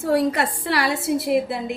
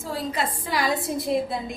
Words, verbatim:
So ఇంకా అస్సలు ఆలస్యం చేయొద్దండి.